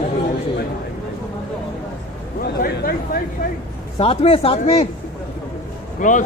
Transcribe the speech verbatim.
साथ में साथ में